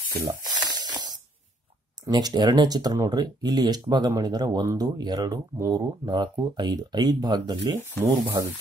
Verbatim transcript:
ಇಲ್ಲ. ನೆಕ್ಸ್ಟ್ ಎರಡನೇ ಚಿತ್ರ ನೋಡ್ರಿ, ಇಲ್ಲಿ ಎಷ್ಟು ಭಾಗ ಮಾಡಿದ್ದಾರೆ? ಒಂದು, ಎರಡು, ಮೂರು, ನಾಲ್ಕು, ಐದು. ಐದು ಭಾಗದಲ್ಲಿ ಮೂರು ಭಾಗಕ್ಕೆ